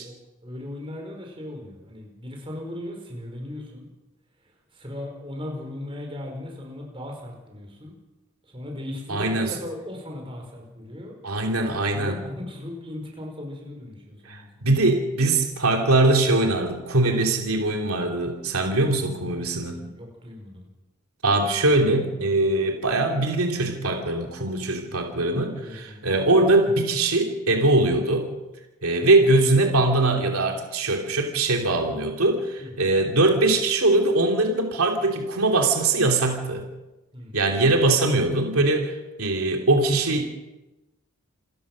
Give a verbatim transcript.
Öyle oyunlarda da şey oluyor. Hani biri sana vuruyor, sinirleniyorsun. Sıra ona vurulmaya geldiğinde sen ona daha sert vuruyorsun. Sonra Aynen. değiştirdiğinde sonra o sana daha sert vuruyor. Aynen Böyle aynen. olumsuz bir intikam savaşına dönüşüyor sonrasında. Bir de biz parklarda şey oynardık. Kum ebesi diye bir oyun vardı. Sen biliyor musun kum ebesini? Yok, duymadım. Abi şöyle, e, bayağı bildiğin çocuk parklarını, kumlu çocuk parklarını. Evet, evet. E, orada bir kişi ebe oluyordu. E, ve gözüne bandana ya da artık tişört tişört bir şey bağlanıyordu. Hı hı. E, dört beş kişi oluyordu. Onların da parktaki kuma basması yasaktı. Hı. Yani yere basamıyordun. Böyle e, o kişi